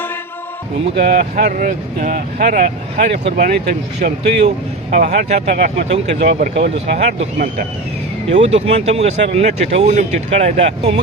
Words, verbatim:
موږ هر هر هر قربانۍ ته چمتو یو او هر چا ته غاښ ماتونکی ځواب ورکول د هر دښمن ته یو دښمن ته موږ سره نه ټیټوو نه ټیټ کړی ده